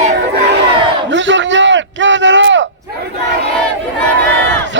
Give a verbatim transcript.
윤석열 깨어나라!